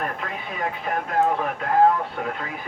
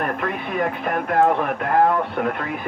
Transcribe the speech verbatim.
three C X ten thousand at the house and a three C